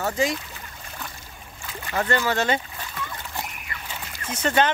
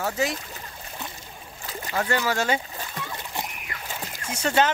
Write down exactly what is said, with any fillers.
अझै अझै मजाले चिसो जा